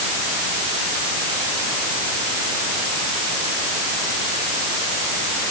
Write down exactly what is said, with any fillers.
(no speech)